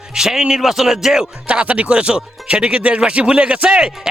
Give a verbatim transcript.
সেই নির্বাচনের যেও তাড়াতাড়ি করেছো সেটা কি দেশবাসী ভুলে গেছে?